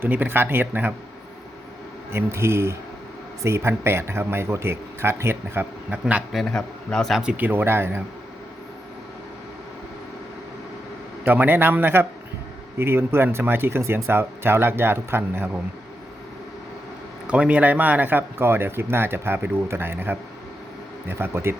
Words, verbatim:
ตัวนี้เป็นคาร์ดเฮดนะครับ เอ็ม ที สี่พันแปดร้อย นะครับไมโครเทคคาร์ดเฮดนะครับหนักๆเลยนะครับราวสามสิบกิโลได้นะครับต่อมาแนะนำนะครับพี่ๆเพื่อนๆสมาชิกเครื่องเสียงชาวลากย่าทุกท่านนะครับผมก็ไม่มีอะไรมากนะครับก็เดี๋ยวคลิปหน้าจะพาไปดูตัวไหนนะครับเดี๋ยวฝากกดติด